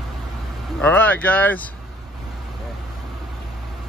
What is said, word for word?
All right, guys.